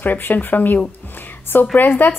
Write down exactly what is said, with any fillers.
subscription from you. So press that